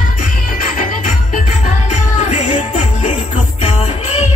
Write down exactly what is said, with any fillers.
(no speech)